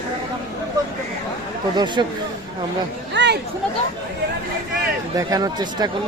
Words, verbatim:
তো দর্শক আমরা দেখানোর চেষ্টা করলাম।